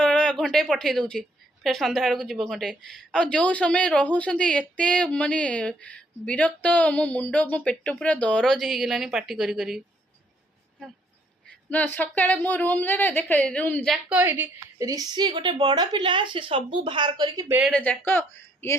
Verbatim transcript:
घंटे पठे दूची फिर संध्या बेलू जीव घंटे आ जो समय रोचे एत माने विरक्त मो मुंड मो पेट पूरा दरज हो गलानी पार्टी करी करी ना सकाଳେ मो रूम रे देख रूम जाक ऋषि गोटे बड़ पिला से सब बाहर करके बेड जाक ये